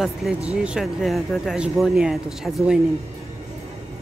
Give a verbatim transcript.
اصلي تجي شو هاد تعجبوني هادو شحال زوينين.